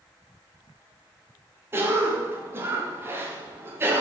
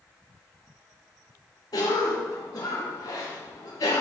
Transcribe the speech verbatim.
(no speech)